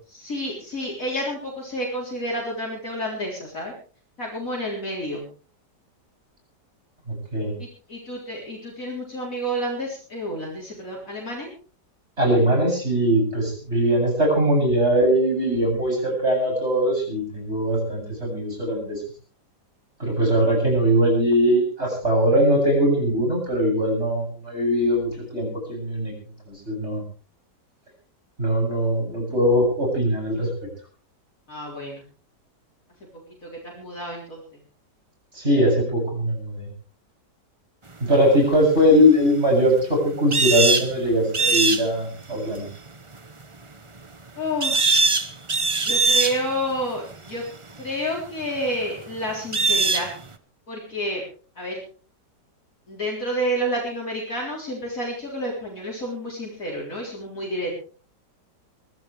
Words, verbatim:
Sí, sí, ella tampoco se considera totalmente holandesa, ¿sabes? Está como en el medio. Ok. ¿Y, y tú, te, y tú tienes muchos amigos holandeses, eh, holandeses, perdón, alemanes? Alemanes y pues vivía en esta comunidad y vivió muy cercano a todos y tengo bastantes amigos holandeses. Pero pues ahora que no vivo allí, hasta ahora no tengo ninguno, pero igual no, no he vivido mucho tiempo aquí en Múnich, entonces no, no, no, no puedo opinar al respecto. Ah, bueno, hace poquito que te has mudado entonces. Sí, hace poco me mudé. Para ti, ¿cuál fue el, el mayor choque cultural cuando llegaste a vivir a, a Holanda? Oh, yo creo, yo creo que la sinceridad, porque, a ver, dentro de los latinoamericanos siempre se ha dicho que los españoles somos muy sinceros, ¿no? Y somos muy directos.